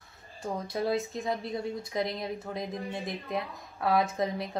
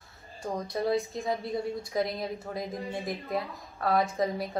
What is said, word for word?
तो चलो इसके साथ भी कभी कुछ करेंगे, अभी थोड़े दिन में देखते हैं, आज कल में